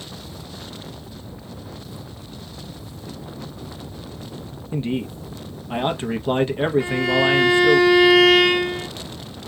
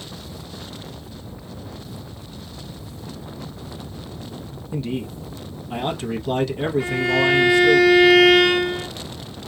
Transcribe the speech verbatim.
Indeed. I ought to reply to everything while I am still...